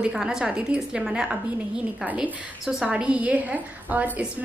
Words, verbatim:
दिखाना चाहती थी, इसलिए मैंने अभी नहीं निकाली। सो साड़ी ये है और इसमें